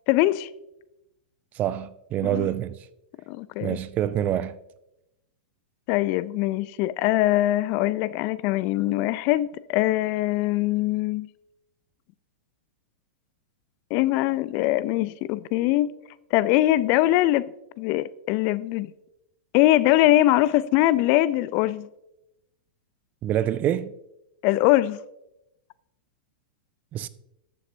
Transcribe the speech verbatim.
دافنشي. صح، ليوناردو دافنشي. اوكي. ماشي كده اتنين واحد. طيب ماشي، أه هقول لك انا كمان واحد. أم... ايه ما آه، ماشي اوكي. طب ايه هي الدولة اللي ب... اللي ب... ايه هي الدولة اللي هي معروفة اسمها بلاد الأرز؟ بلاد الايه؟ الأرز.